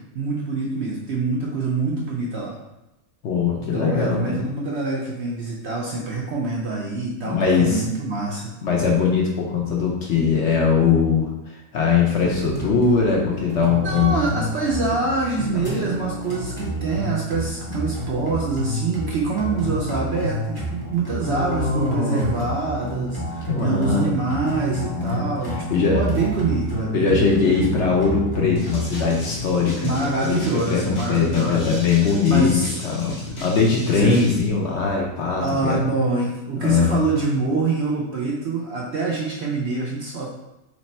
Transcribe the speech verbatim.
Muito bonito mesmo. Tem muita coisa muito bonita lá. Pô, que Então, eu legal, velho. recomendo muito a galera que vem visitar, eu sempre recomendo aí e tal, porque é Mas, muito massa. mas é bonito por conta do que? É o, a infraestrutura, é porque dá um, Não, a- as um- paisagens mesmo, as coisas que tem, as peças que estão expostas, assim, porque como é um museu a céu aberto, tem, tipo, muitas árvores foram Oh, preservadas, que tem alguns massa. animais e tal, Eu tipo, já, é bem bonito, é eu bem já bonito cheguei mesmo. para Ouro Preto, uma cidade histórica. Por isso que eu Maravilhosa, perguntei, né? Mas é maravilhosa. bem bonito e Mas tal. Andei de você. trenzinho lá e pá, tá Ah, ligado? não, o que você Ah, falou de morro em Ouro Preto, até a gente que é mineiro, a gente só